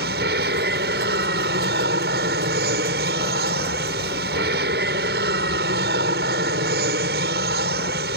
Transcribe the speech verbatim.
(no speech)